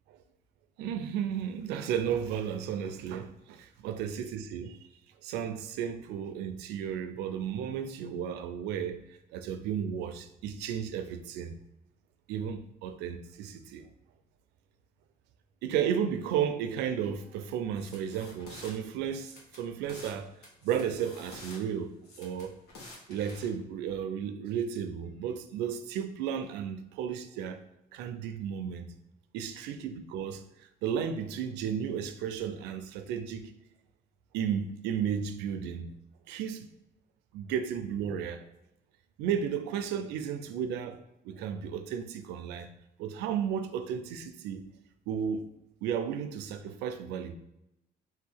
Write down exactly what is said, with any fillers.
Mhm. That's enough balance, honestly. Authenticity sounds simple in theory, but the moment you are aware that you're being watched, it changes everything, even authenticity. It can even become a kind of performance. For example, some influence, some influencer brand themselves as real or relatable, uh, rel- relatable, but they still plan and polish their candid moment. It's tricky because the line between genuine expression and strategic Im- image building keeps getting blurrier. Maybe the question isn't whether we can be authentic online, but how much authenticity we, we are willing to sacrifice for value.